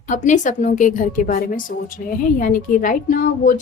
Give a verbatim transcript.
अपने सपनों के घर के बारे में सोच रहे हैं, यानी कि राइट नाउ वो